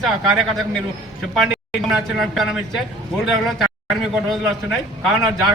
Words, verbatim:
కార్యకర్తలకు మీరు చెప్పండి. ఇచ్చే మూడు రోజులు తరిమి కొన్ని రోజులు వస్తున్నాయి కావున